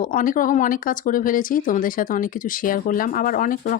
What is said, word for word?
অনেক রকম অনেক কাজ করে ফেলেছি, তোমাদের সাথে অনেক কিছু শেয়ার করলাম, আবার অনেক রকম